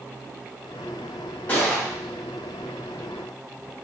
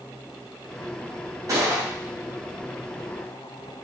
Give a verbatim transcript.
(no speech)